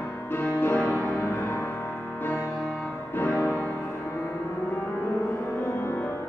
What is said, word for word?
(no speech)